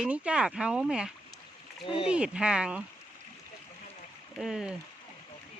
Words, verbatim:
นี่จากเฮาแม่มันดีดห่างเออ